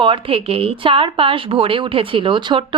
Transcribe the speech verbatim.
পর থেকেই চারপাশ ভরে উঠেছিল ছোট্ট